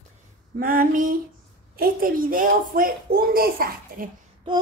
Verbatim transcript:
Mami, este video fue un desastre.